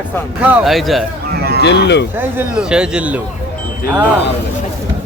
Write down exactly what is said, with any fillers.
এই যে জিল্লু সেই জিল্লু সেই জিল্লু জিল্লু